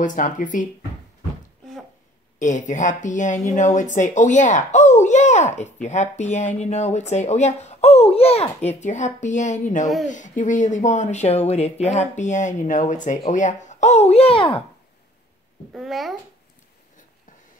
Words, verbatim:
Stomp your feet. If you're happy and you know it, say, oh yeah, oh yeah. If you're happy and you know it, say, oh yeah, oh yeah. If you're happy and you know you really want to show it. If you're happy and you know it, say, oh yeah, oh yeah.